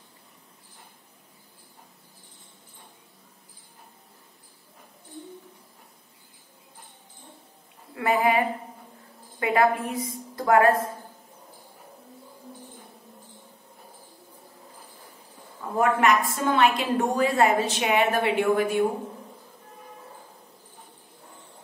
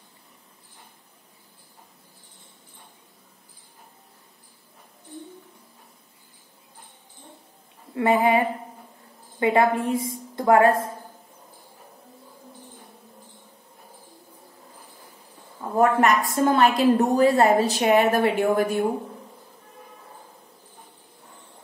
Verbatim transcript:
महर बेटा प्लीज दोबारा। What maximum I can do is I will share the video with you.